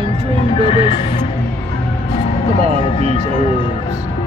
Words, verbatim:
Dream, baby. Come on with these O's.